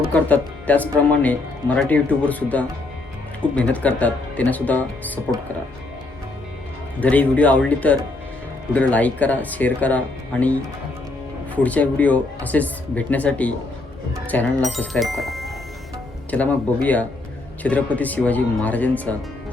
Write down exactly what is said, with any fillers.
करतात त्याचप्रमाणे मराठी यूट्यूबर सुद्धा खूप मेहनत करतात, त्यांना सुद्धा सपोर्ट करा. जर ही व्हिडिओ आवडली तर व्हिडिओला लाईक करा, शेअर करा आणि पुढच्या व्हिडिओ असेच भेटण्यासाठी चॅनलला सबस्क्राईब करा. चला मग बघूया छत्रपती शिवाजी महाराजांचा